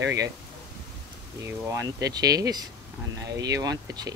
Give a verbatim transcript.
There we go. You want the cheese? I know you want the cheese.